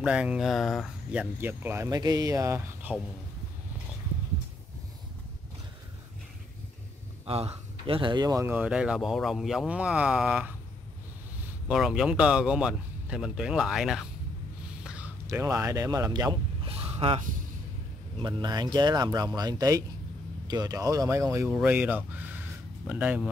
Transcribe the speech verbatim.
Đang uh, giành giật lại mấy cái uh, thùng. À, giới thiệu với mọi người đây là bộ rồng giống uh, bộ rồng giống tơ của mình thì mình tuyển lại nè, tuyển lại để mà làm giống ha. Mình hạn chế làm rồng lại một tí, chừa chỗ cho mấy con ivory rồi bên đây mà